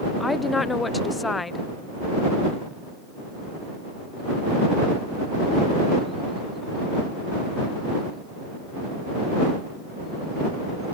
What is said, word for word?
I do not know what to decide.